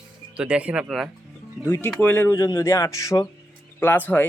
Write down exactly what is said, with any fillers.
তো দেখেন আপনারা দুইটি কোয়েলের ওজন যদি আটশো প্লাস হয়